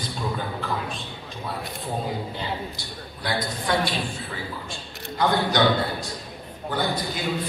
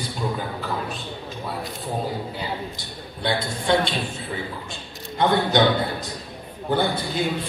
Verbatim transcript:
this program comes to a formal end. We'd like to thank you very much. Having done that, we'd like to hear